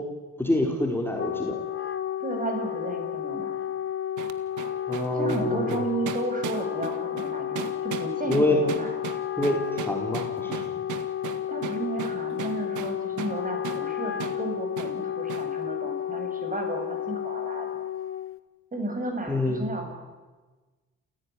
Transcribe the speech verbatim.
不建议喝牛奶，我记得。对，他就不建议喝牛奶。其实很多中医都说我们要喝牛奶，就不建议喝牛奶。因为寒吗？它不是因为寒，但是说其实牛奶不是中国本土产生的东西，它是外国它进口而来的。那你喝牛奶，你从小